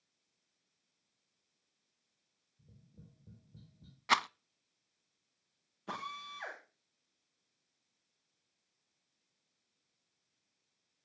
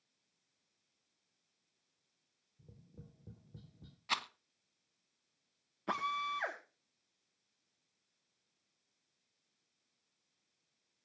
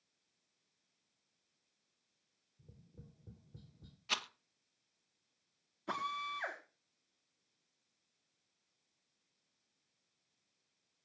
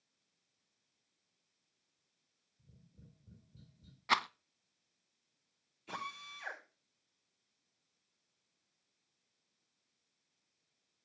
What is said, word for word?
(no speech)